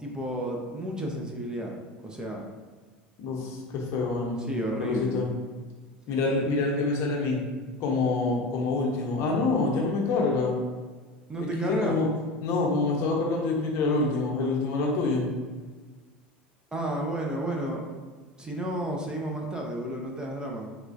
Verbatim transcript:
tipo, mucha sensibilidad. O sea, Uf, qué feo, mano. sí, horrible. Pobrecita. Mira, mira el que me sale a mí como, como último. Ah, no, ya no me carga. ¿No Es te que hice como. carga? No, como me estaba cargando, yo creí que era el último. El último era el tuyo. Ah, bueno, bueno. Si no, seguimos más tarde, boludo, no te das drama.